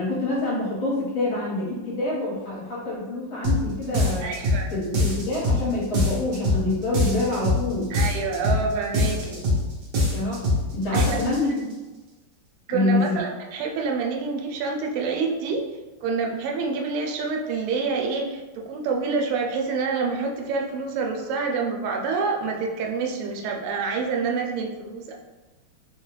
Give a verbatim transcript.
كنت مثلا بحطهم في كتاب عندي، اجيب كتاب وحاطه الفلوس عندي كده في الكتاب عشان ما يتطبقوش، عشان يفضلوا يبيعوا على طول. ايوه اه فاهماكي. انت عارفه كمان كنا مثلا بنحب لما نيجي نجيب شنطة العيد دي، كنا بنحب نجيب اللي هي الشنط اللي هي ايه تكون طويلة شوية، بحيث ان انا لما احط فيها الفلوس ارصها جنب بعضها ما تتكرمش، مش هبقى عايزة ان انا اخلي الفلوس